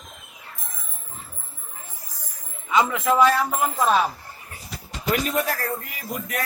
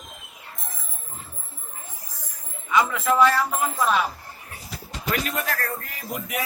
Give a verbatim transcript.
আমরা সবাই আন্দোলন করাম ভোট দিয়ে